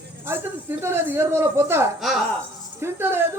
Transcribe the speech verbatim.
అయితే తింటలేదు ఏడు రోజుల పొద్ద తింటలేదు